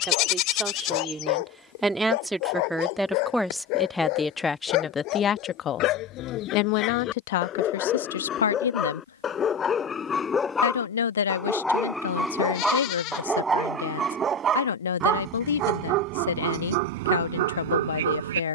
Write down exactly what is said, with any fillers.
Cupcake Social Union, and answered for her that of course it had the attraction of the theatricals, and went on to talk of her sister's part in them. I don't know that I wish to influence her in favor of the supper and dance. I don't know that I believe in them, said Annie, cowed and troubled by the affair.